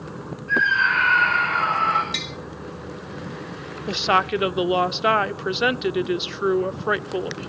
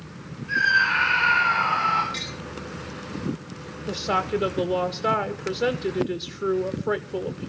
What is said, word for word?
The socket of the lost eye presented, it is true, a frightful appearance.